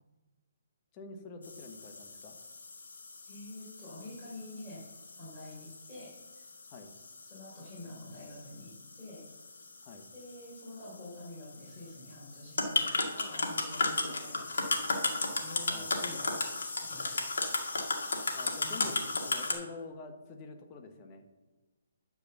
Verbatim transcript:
ちなみにそれはどちらに行かれたんですか？えーと、アメリカににねん短大に行って、はい、その後フィンランドの大学に行って、はい、でその後交換留学でスイスに半年して、全部英語が通じるところですよね。